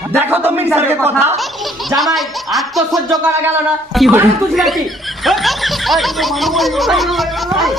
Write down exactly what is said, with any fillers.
দেখো তো মিনিস্টারের কথা জামাই আজ তো সহ্য করা গেল না কি হলো তুই নাকি